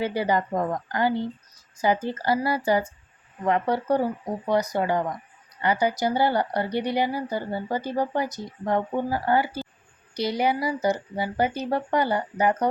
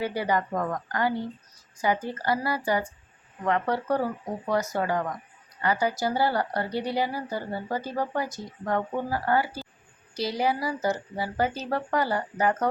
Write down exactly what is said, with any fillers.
नैवेद्य दाखवावा आणि सात्विक अन्नाचाच वापर करून उपवास सोडावा. आता चंद्राला अर्घ्य दिल्यानंतर गणपती बाप्पाची भावपूर्ण आरती केल्यानंतर गणपती बाप्पाला दाखव